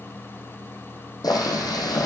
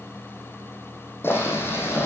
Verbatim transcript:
(no speech)